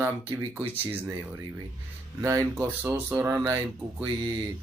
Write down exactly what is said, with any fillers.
नाम की भी कोई चीज़ नहीं हो रही भाई, ना इनको अफसोस हो रहा, ना इनको कोई